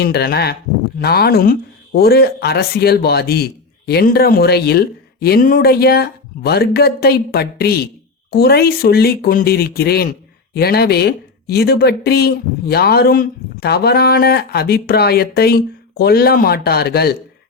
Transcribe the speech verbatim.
நானும் ஒரு அரசியல்வாதி என்ற முறையில் என்னுடைய வர்க்கத்தை பற்றி குறை சொல்லிக் கொண்டிருக்கிறேன். எனவே இது பற்றி யாரும் தவறான அபிப்பிராயத்தை கொள்ள மாட்டார்கள்